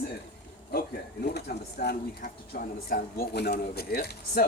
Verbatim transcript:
Okay, in order to understand, we have to try and understand what went on over here. So